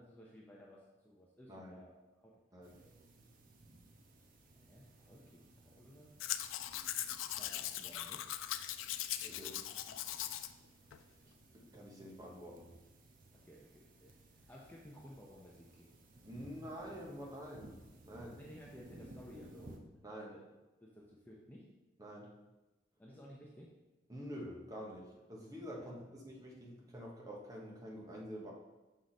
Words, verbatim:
Also soll ich wieder weiter was zu was ist? Nein. Oder? Nein. Hä? Okay, Pause. Kann ich dir nicht beantworten. Okay, okay, okay. Aber es gibt einen Grund, warum das nicht geht. Nein, aber nein. Nein. Nee, ich hatte jetzt in der Story also. Nein. Das dazu führt nicht? Nein. Dann ist auch nicht wichtig? Nö, gar nicht. Also wie gesagt, ist nicht wichtig, kann auch, auch kein, kein Grund einsehbar.